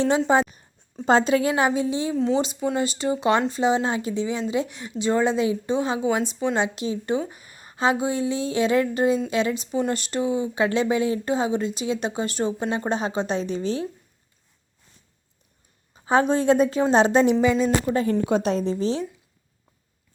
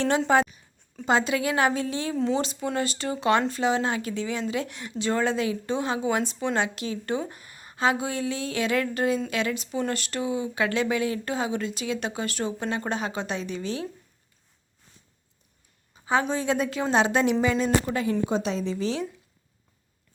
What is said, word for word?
ಇನ್ನೊಂದು ಪಾತ್ ಪಾತ್ರೆಗೆ ನಾವಿಲ್ಲಿ ಮೂರು ಸ್ಪೂನಷ್ಟು ಕಾರ್ನ್ಫ್ಲವರ್ನ ಹಾಕಿದ್ದೀವಿ, ಅಂದರೆ ಜೋಳದ ಹಿಟ್ಟು, ಹಾಗೂ ಒಂದು ಸ್ಪೂನ್ ಅಕ್ಕಿ ಹಿಟ್ಟು, ಹಾಗೂ ಇಲ್ಲಿ ಎರಡರಿಂದ ಎರಡು ಸ್ಪೂನಷ್ಟು ಕಡಲೆಬೇಳೆ ಹಿಟ್ಟು ಹಾಗೂ ರುಚಿಗೆ ತಕ್ಕಷ್ಟು ಉಪ್ಪನ್ನು ಕೂಡ ಹಾಕೋತಾ ಇದ್ದೀವಿ. ಹಾಗೂ ಈಗ ಅದಕ್ಕೆ ಒಂದು ಅರ್ಧ ನಿಂಬೆಹಣ್ಣನ್ನು ಕೂಡ ಹಿಂಡ್ಕೋತಾ ಇದ್ದೀವಿ.